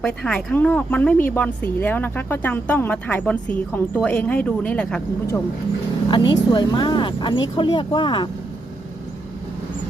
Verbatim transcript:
ไปถ่ายข้างนอกมันไม่มีบอลสีแล้วนะคะก็จำต้องมาถ่ายบอลสีของตัวเองให้ดูนี่แหละค่ะคุณผู้ชมอันนี้สวยมากอันนี้เขาเรียกว่า